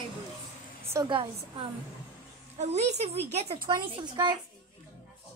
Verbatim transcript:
So guys, um, at least if we get to twenty subscribers.